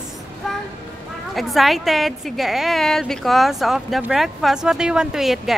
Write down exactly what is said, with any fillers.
Excited si Gael because of the breakfast. What do you want to eat, Gael?